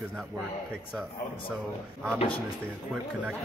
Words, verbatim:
network picks up. So our mission is to equip, connect,